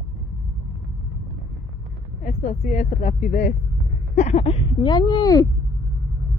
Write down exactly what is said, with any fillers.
Eso sí es rapidez. ¡Ñañi!